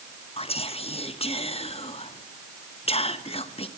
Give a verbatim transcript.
Whatever you do, don't look